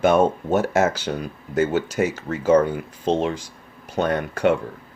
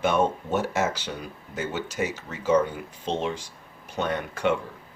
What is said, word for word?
about what action they would take regarding Fuller's planned cover.